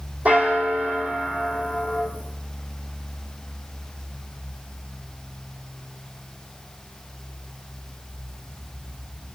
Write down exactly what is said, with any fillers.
(no speech)